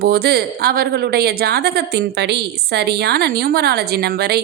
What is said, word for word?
போது அவர்களுடைய ஜாதகத்தின்படி சரியான நியூமராலஜி நம்பரை